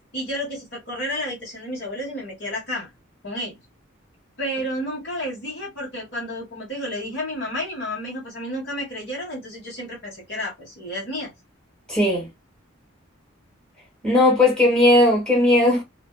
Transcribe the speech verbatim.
Y yo lo que hice fue correr a la habitación de mis abuelos y me metí a la cama con ellos. Pero nunca les dije porque cuando, como te digo, le dije a mi mamá y mi mamá me dijo, pues a mí nunca me creyeron, entonces yo siempre pensé que era, pues, ideas mías. Sí. No, pues qué miedo, qué miedo.